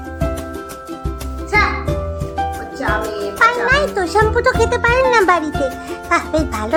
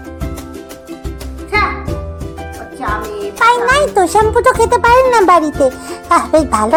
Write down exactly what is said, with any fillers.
পাই নাই তো, শ্যাম্পুটা খেতে পারেন না বাড়িতে। বেশ ভালো